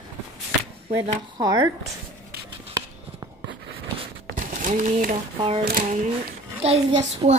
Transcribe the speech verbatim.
with a heart. I need a heart on it. Guys, guess what?